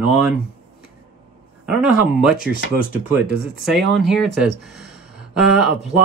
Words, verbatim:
on. I don't know how much you're supposed to put. Does it say on here? It says uh, apply